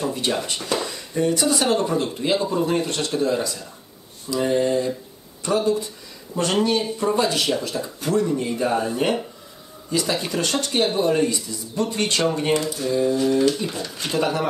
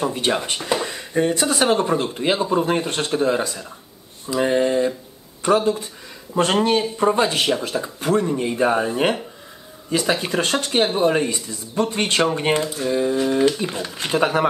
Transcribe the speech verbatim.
to widziałeś. Co do samego produktu, ja go porównuję troszeczkę do Airacera. Produkt może nie prowadzi się jakoś tak płynnie, idealnie. Jest taki troszeczkę jakby oleisty. Z butli ciągnie yy, i pół. I to tak na